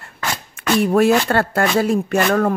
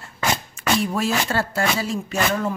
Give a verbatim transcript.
Y voy a tratar de limpiarlo lo